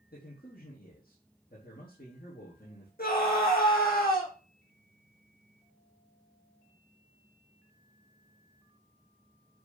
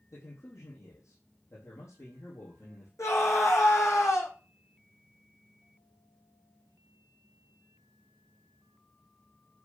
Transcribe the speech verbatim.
The conclusion is that there must be interwoven in the... Ah!